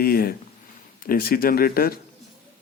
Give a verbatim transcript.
ही है AC generator,